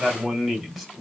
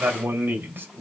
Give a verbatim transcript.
that one needs.